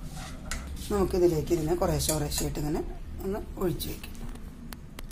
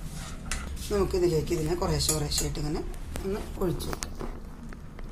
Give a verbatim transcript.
നമുക്കിതിലേക്ക് ഇതിനെ കുറേശ്ശെ കുറേശ്ശെയായിട്ട് ഇങ്ങനെ ഒന്ന് ഒഴിച്ചു വയ്ക്കാം.